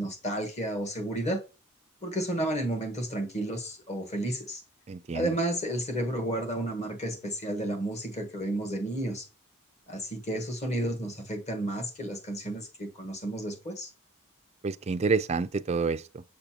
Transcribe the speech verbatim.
nostalgia o seguridad, porque sonaban en momentos tranquilos o felices. Entiendo. Además, el cerebro guarda una marca especial de la música que oímos de niños, así que esos sonidos nos afectan más que las canciones que conocemos después. Pues qué interesante todo esto.